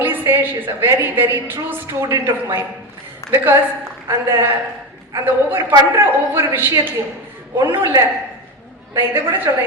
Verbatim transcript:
only say she's a very very true student of mine because அந்த அந்த ஒவ்வொரு பண்ற ஒவ்வொரு விஷயத்தையும் ஒன்றும் இல்லை நான் இதை கூட சொல்றேன்